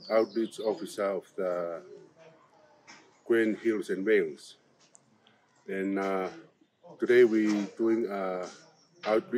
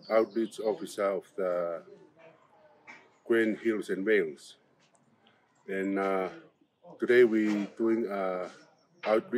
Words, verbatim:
outreach officer of the Green Hills and Wales. And uh, today we're doing uh, outreach